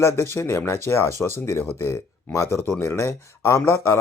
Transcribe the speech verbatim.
जिल्हाध्यक्ष नेमण्याचे आश्वासन दिले होते, मात्र तो निर्णय अंमलात आला